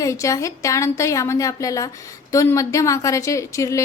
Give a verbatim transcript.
घ्यायचे आहेत। त्यानंतर यामध्ये आपल्याला दोन मध्यम आकाराचे चिरले